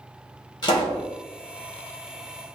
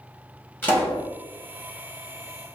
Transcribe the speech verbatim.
(no speech)